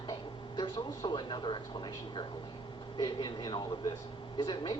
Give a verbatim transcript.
There's also another explanation here, in, in, in all of this, is that maybe